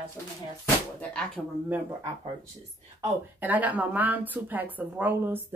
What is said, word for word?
from the hair store that I can remember I purchased. Oh, and I got my mom two packs of rollers.